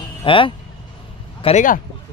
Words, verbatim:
है? करेगा?